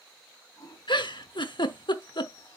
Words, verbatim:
(no speech)